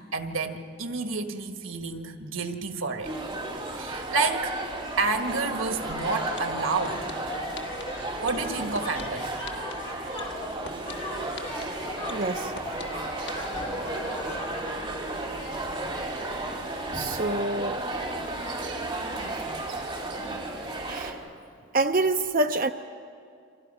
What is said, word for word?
and then immediately feeling guilty for it. Like anger was not allowed. What do you think of anger? Yes. So, anger is such a